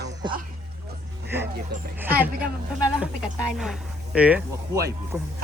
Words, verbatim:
ตายไปจะมันทำไมแล้วเขาไปกัดตายหน่อยเอ๊ะวัวคุ้ย